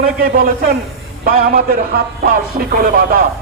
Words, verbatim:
অনেকেই বলেছেন ভাই আমাদের হাত পা শিকলে বাঁধা।